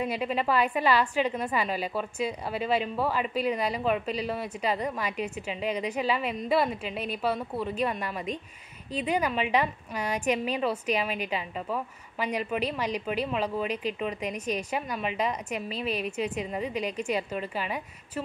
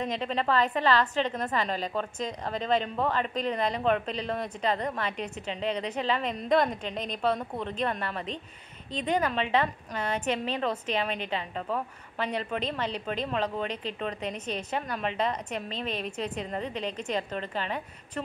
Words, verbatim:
കഴിഞ്ഞിട്ട് പിന്നെ പായസം ലാസ്റ്റ് എടുക്കുന്ന സാധനമല്ലേ, കുറച്ച് അവർ വരുമ്പോൾ അടുപ്പിലിരുന്നാലും കുഴപ്പമില്ലല്ലോ എന്ന് വെച്ചിട്ട് അത് മാറ്റി വെച്ചിട്ടുണ്ട്. ഏകദേശം എല്ലാം വെന്ത് വന്നിട്ടുണ്ട്. ഇനിയിപ്പോൾ ഒന്ന് കുറുകി വന്നാൽ മതി. ഇത് നമ്മളുടെ ചെമ്മീൻ റോസ്റ്റ് ചെയ്യാൻ വേണ്ടിയിട്ടാണ് കേട്ടോ. അപ്പോൾ മഞ്ഞൾപ്പൊടി, മല്ലിപ്പൊടി, മുളക് പൊടിയൊക്കെ ഇട്ട് കൊടുത്തതിന് ശേഷം നമ്മളുടെ ചെമ്മീൻ വേവിച്ച് വെച്ചിരുന്നത് ഇതിലേക്ക് ചേർത്ത് കൊടുക്കുകയാണ്.